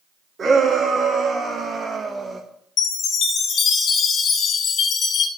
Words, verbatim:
(no speech)